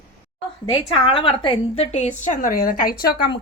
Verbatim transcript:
ദേ ചാള വറുത്ത എന്ത് ടേസ്റ്റാണെന്നറിയാം, കഴിച്ചു നോക്കാം.